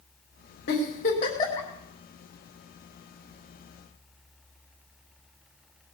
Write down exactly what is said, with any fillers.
(no speech)